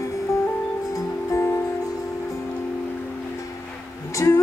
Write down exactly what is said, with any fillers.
Do